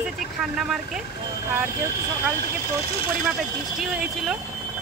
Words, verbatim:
এসেছি খান্না মার্কেট। আর যেহেতু সকাল থেকে প্রচুর পরিমাপে বৃষ্টি হয়েছিল